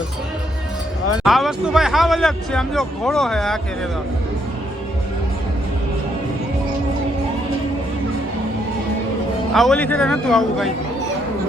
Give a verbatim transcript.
આ વસ્તુ ભાઈ હાવ અલગ છે. આમ જો ઘોડો છે આખે રેલો. આ ઓલી છે નતું આવું ભાઈ.